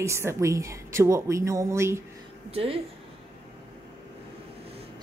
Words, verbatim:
that we to what we normally do.